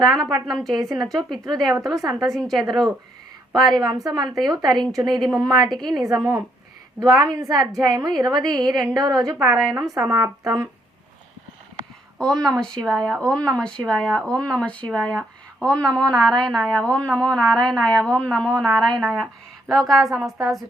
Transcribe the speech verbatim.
ప్రాణపట్నం చేసినచో పితృదేవతలు సంతసించెదరు, వారి వంశమంతయు తరించును. ఇది ముమ్మాటికి నిజము. ద్వావింశ అధ్యాయము ఇరవై రెండో రోజు పారాయణం సమాప్తం. ఓం నమ శివాయ, ఓం నమ శివాయ, ఓం నమ శివాయ, ఓం నమో నారాయణాయ, ఓం నమో నారాయణాయ, ఓం నమో నారాయణాయ. లోకా సమస్త